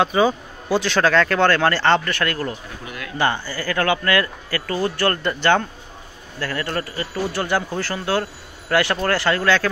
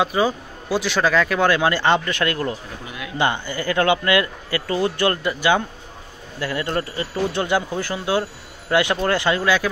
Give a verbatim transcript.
মাত্র পঁচিশশো টাকা একেবারে মানে আপডেট শাড়িগুলো না। এটা হলো আপনার একটু উজ্জ্বল জাম, দেখেন এটা হলো একটু উজ্জ্বল জাম, খুবই সুন্দর প্রাইসটা পড়ে শাড়িগুলো একেবারে